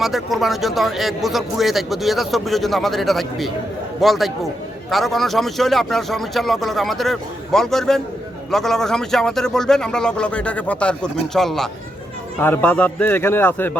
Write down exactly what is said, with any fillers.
আমাদের কোরবানির জন্য এক বছর পুরোই থাকবে, দুই হাজার চব্বিশের জন্য আমাদের এটা থাকবে, বল থাকবো। কারো কোনো সমস্যা হলে আপনারা সমস্যার লগে লগে আমাদের বল করবেন, লগে লগে সমস্যা আমাদের বলবেন, আমরা লগে লগে এটাকে প্রত্যাহার করবো ইনশাল্লাহ। আর বাজার দিয়ে এখানে আছে